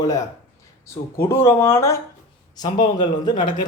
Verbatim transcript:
போல ஸோ கொடூரமான சம்பவங்கள் வந்து நடக்கிறது